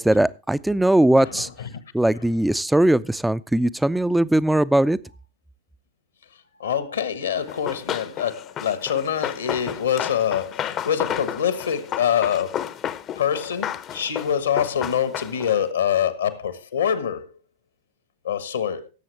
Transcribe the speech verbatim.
that I, I don't know what's like the story of the song. Could you tell me a little bit more about it? Okay, yeah, of course, man. Uh, La Chona it was a was a prolific uh, person. She was also known to be a a, a performer of sort.